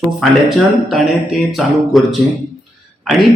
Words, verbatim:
so फाल्यांच्यान ताणें तें चालू करचें आनी